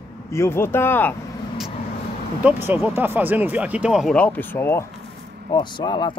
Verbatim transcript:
E eu vou estar... Tá... Então, pessoal, eu vou estar tá fazendo... Aqui tem uma rural, pessoal, ó. Ó, só a lata.